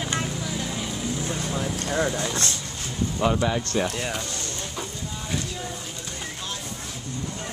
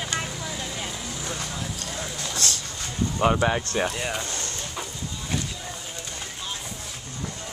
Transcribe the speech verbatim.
Paradise. A lot of bags, yeah. Yeah.